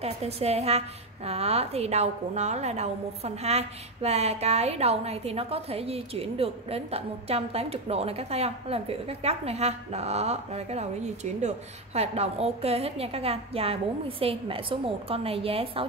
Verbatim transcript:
ca tê xê ha. Đó, thì đầu của nó là đầu một phần hai và cái đầu này thì nó có thể di chuyển được đến tận một trăm tám mươi độ này, các thấy không? Nó làm việc với các góc này ha. Đó, đây là cái đầu để di chuyển được. Hoạt động ok hết nha các anh. Dài bốn mươi xăng ti mét, mã số một, con này giá sáu